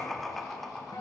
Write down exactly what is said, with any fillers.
(no speech)